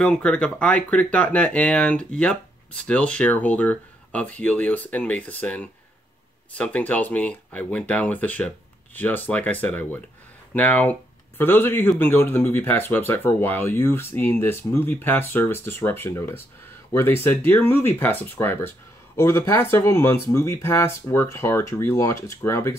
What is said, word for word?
film critic of i critic dot net, and yep, still shareholder of Helios and Matheson. Something tells me I went down with the ship, just like I said I would. Now, for those of you who've been going to the MoviePass website for a while, you've seen this MoviePass service disruption notice, where they said, "Dear MoviePass subscribers, over the past several months, MoviePass worked hard to relaunch its groundbreaking